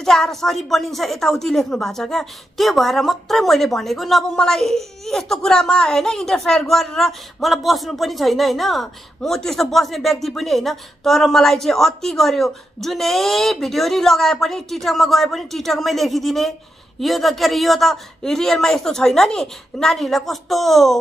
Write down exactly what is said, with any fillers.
आएर सरी बनिन्छ यताउति लेख्नु भएको छ क्या। त्यो भएर मात्रै मैले भनेको, नभए मलाई यस्तो कुरामा हैन इन्टरफेयर गरेर मलाई बस्नु पनि छैन हैन, म त्यस्तो बस्ने व्यक्ति पनि हैन। तर मलाई चाहिँ अति गर्यो, जुनै भिडियो नि लगाए पनि टिकटकमा गए पनि टिकटकमै लेखिदिने। यो त के अरे यो त रियलमा यस्तो छैन नि, नानीहरूलाई कस्तो